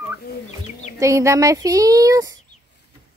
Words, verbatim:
Tem que dar mais fios.